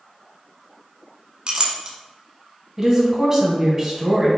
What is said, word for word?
It is of course a mere story.